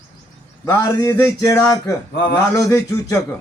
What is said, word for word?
બારથી ચેડાક, લાલોથી ચૂચક.